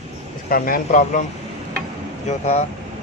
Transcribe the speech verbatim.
इसका main problem जो था